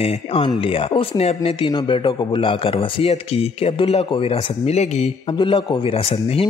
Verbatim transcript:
आन लिया। उसने अपने तीनों बेटों को बुलाकर वसीयत की कि अब्दुल्ला को विरासत मिलेगी। अब्दुल्ला को विरासत नहीं